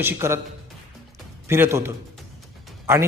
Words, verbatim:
अशी करत फिरत होतं आणि